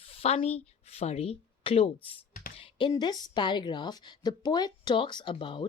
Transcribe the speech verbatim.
funny, furry clothes. In this paragraph, the poet talks about